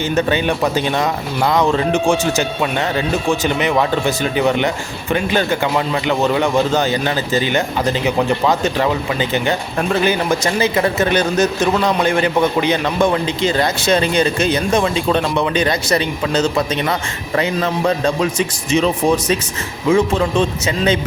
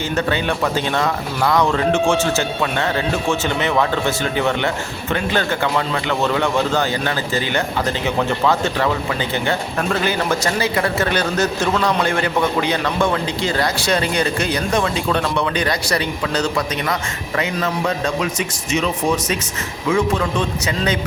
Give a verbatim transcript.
இந்த ட்ரெயினில் பார்த்தீங்கன்னா நான் ஒரு ரெண்டு கோச்சில் செக் பண்ணேன். ரெண்டு கோச்சிலுமே வாட்டர் ஃபெசிலிட்டி வரல. ஃப்ரண்ட்டில் இருக்க கம்பார்ட்மெண்ட்டில் ஒரு வேளை வருதா என்னன்னு தெரியல. அதை நீங்கள் கொஞ்சம் பார்த்து ட்ராவல் பண்ணிக்கோங்க நண்பர்களே. நம்ம சென்னை கடற்கரையிலிருந்து திருவண்ணாமலை வரையும் போகக்கூடிய நம்ம வண்டிக்கு ரேக் ஷேரிங்கே இருக்குது. எந்த வண்டி கூட நம்ம வண்டி ரேக் ஷேரிங் பண்ணது பார்த்தீங்கன்னா train number double six zero four six Villupuram to Chennai